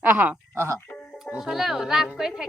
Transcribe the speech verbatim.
আহা আহা শালা রাগ কই থাকে